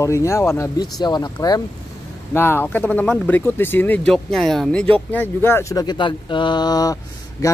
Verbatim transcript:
Orinya warna beige ya, warna krem. Nah, oke teman-teman, berikut di sini joknya ya. Ini joknya juga sudah kita uh,